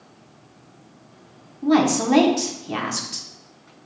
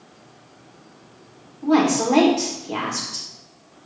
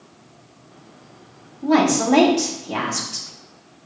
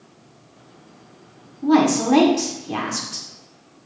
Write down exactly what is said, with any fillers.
"Why so late?" he asked.